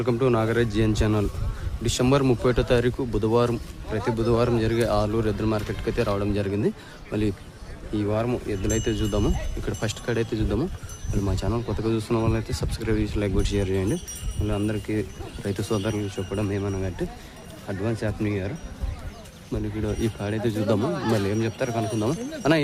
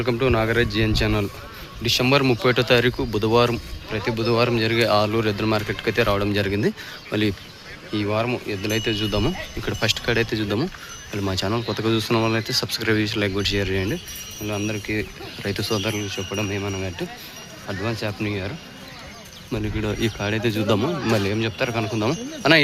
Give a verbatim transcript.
Welcome to Nagaraj GN channel. December ముప్పై ఒకటో తారీఖు బుధవారం, ప్రతి బుధవారం జరిగే ఆలూరు ఎద్దుల మార్కెట్కి అయితే రావడం జరిగింది. మళ్ళీ ఈ వారం ఎద్దులు అయితే చూద్దాము. ఇక్కడ ఫస్ట్ కార్డ్ అయితే చూద్దాము. మళ్ళీ మా ఛానల్ కొత్తగా చూస్తున్న వాళ్ళైతే సబ్స్క్రైబ్ చేసి లైక్ కూడా షేర్ చేయండి. మళ్ళీ అందరికీ రైతు సోదరులు చెప్పడం ఏమనగంటే అడ్వాన్స్ హ్యాపీ న్యూ ఇయర్. మళ్ళీ ఇక్కడ ఈ కార్డ్ అయితే చూద్దాము, మళ్ళీ ఏం చెప్తారో కనుక్కుందాము అన్న.